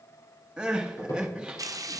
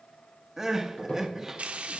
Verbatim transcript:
(no speech)